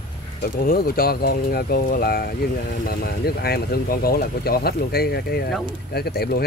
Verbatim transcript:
Rồi cô hứa cô cho con cô là mà, mà nếu ai mà thương con cô là cô cho hết luôn cái cái cái, cái, cái tiệm luôn.